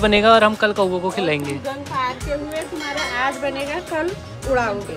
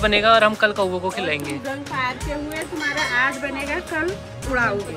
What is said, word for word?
बनेगा और हम कल कौवों को खिलाएंगे। फायर के हुए तुम्हारा आज बनेगा, कल उड़ाओगे।